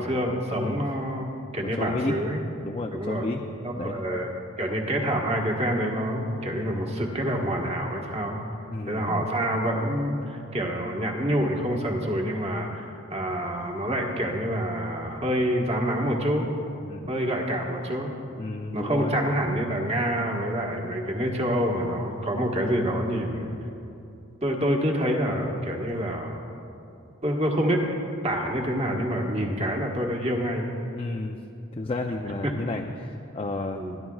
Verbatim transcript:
xưa cũng sống uh, kiểu như bản xứ ấy. Đúng rồi, đúng rồi. Nó gọi là kiểu như kết hợp hai cái gen đấy, nó kiểu như là một sự kết hợp hoàn hảo hay sao. Ừ. Thế là họ Sa vẫn kiểu nhẵn nhụi không sần sùi, nhưng mà à, nó lại kiểu như là hơi rám nắng một chút, ừ. hơi gợi cảm một chút. Ừ. Nó không trắng hẳn như là Nga với lại mấy cái nước châu Âu, mà nó có một cái gì đó nhìn tôi tôi cứ thấy là kiểu như là tôi, tôi không biết tả như thế nào, nhưng mà nhìn cái là tôi đã yêu ngay. Ừ. Thực ra thì là như này, uh,